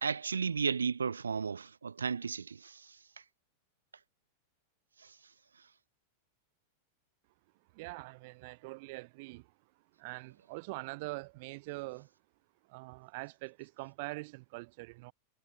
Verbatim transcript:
actually be a deeper form of authenticity. Yeah, I mean, I totally agree. And also, another major uh, aspect is comparison culture. You know,